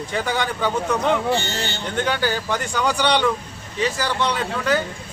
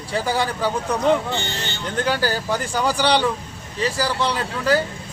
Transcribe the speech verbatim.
చేతగాని ప్రభుత్వము. ఎందుకంటే పది సంవత్సరాలు కేసీఆర్ పాలన ఎట్లుండే,